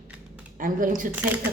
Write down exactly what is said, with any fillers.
I'm going to take a